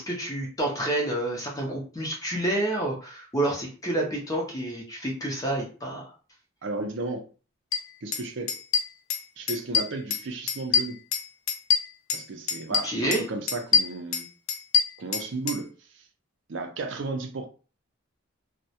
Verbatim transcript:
Est-ce que tu t'entraînes euh, certains groupes musculaires euh, ou alors c'est que la pétanque et tu fais que ça et pas... Alors évidemment, qu'est-ce que je fais? Je fais ce qu'on appelle du fléchissement de genoux. Parce que c'est voilà, okay. comme ça qu'on qu'on lance une boule. Là, quatre-vingt-dix pour cent